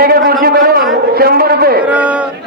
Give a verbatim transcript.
खुशी करून शंभर रुपये